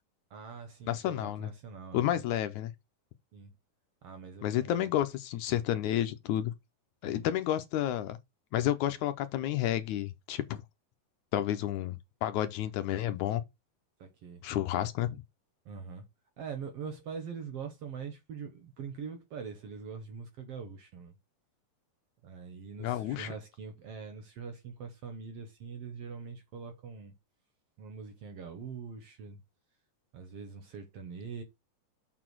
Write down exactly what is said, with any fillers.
Ah, sim, sim, Nacional, rock né? nacional, O mais é. leve, né? Sim. Ah, mas eu Mas ele também gosto assim, de sertanejo e tudo. Ele também gosta. Mas eu gosto de colocar também reggae. Tipo, talvez um pagodinho também é bom. saquei. Churrasco, né? Aham. É, meu- meus pais, eles gostam mais, tipo, de, por incrível que pareça, eles gostam de música gaúcha, mano. Aí no Gaúcha. churrasquinho, é, no churrasquinho com as famílias, assim, eles geralmente colocam uma musiquinha gaúcha, às vezes um sertanejo.